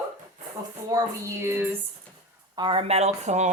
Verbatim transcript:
before we use our metal comb.